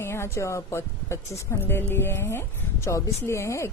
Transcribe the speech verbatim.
यहाँ पच्चीस फंदे लिए हैं, चौबीस लिए हैं।